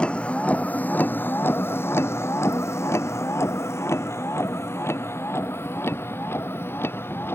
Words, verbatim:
(no speech)